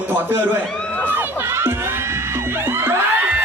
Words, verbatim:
ถอดเสื้อด้วย